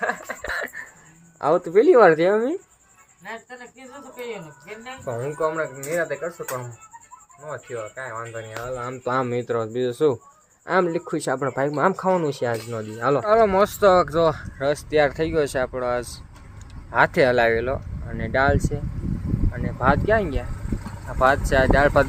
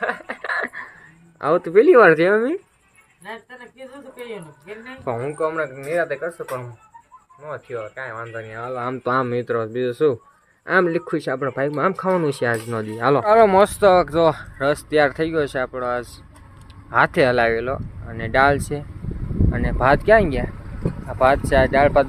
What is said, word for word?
આવું તો પેલી વાર છે મમ્મી. હું તો હમણાં નિરાતે કરશું પણ ન થયો કાંઈ વાંધો નહીં. હાલો આમ તો આમ મિત્રો બીજું શું આમ લીખું છે આપણા ભાઈમાં આમ ખાવાનું છે આજનો દી. હાલો હાલો મસ્ત જો રસ તૈયાર થઈ ગયો છે આપણો આજ હાથે હલાવેલો અને દાળ છે અને ભાત ક્યાં ગયા આ ભાત છે આ દાળ ભાત